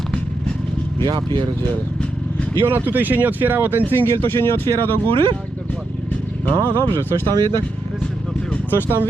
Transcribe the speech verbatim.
Ja pierdzielę. I ona tutaj się nie otwierało, ten cyngiel to się nie otwiera do góry? Tak, dokładnie. No dobrze, coś tam jednak... Coś tam